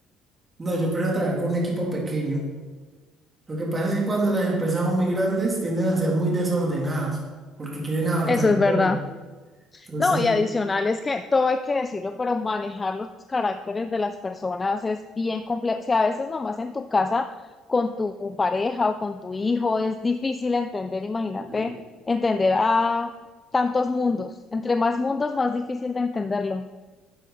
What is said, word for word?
No, yo prefiero trabajar con un equipo pequeño. Lo que pasa es que cuando las empresas son muy grandes tienden a ser muy desordenadas porque quieren Eso abarcar es todo. verdad. No, Entonces, y adicional es que todo hay que decirlo, pero manejar los caracteres de las personas es bien complejo. Si a veces nomás en tu casa con tu pareja o con tu hijo es difícil entender, imagínate entender a tantos mundos. Entre más mundos, más difícil de entenderlo.